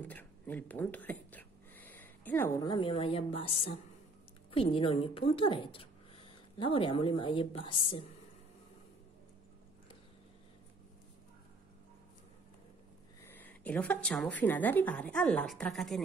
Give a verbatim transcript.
nel punto retro e lavoro la mia maglia bassa. Quindi in ogni punto retro lavoriamo le maglie basse. E lo facciamo fino ad arrivare all'altra catenella.